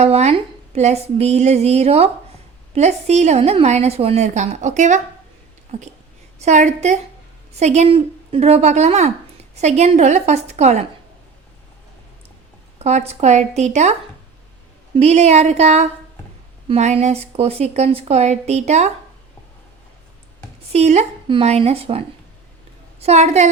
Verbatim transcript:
One plus பியில் zero plus சியில் வந்து மைனஸ் ஒன்று இருக்காங்க. ஓகேவா? ஓகே. ஸோ அடுத்து செகண்ட் ரோ பார்க்கலாமா? செகண்ட் ரோவில் ஃபஸ்ட் காலம் காட் ஸ்கொயர் தீட்டா, பியில் யார் இருக்கா? மைனஸ் கோசிகன் ஸ்கொயர் தீட்டா, சியில் மைனஸ் ஒன். ஸோ அடுத்த